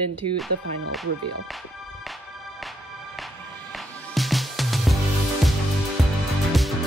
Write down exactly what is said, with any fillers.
into the final reveal.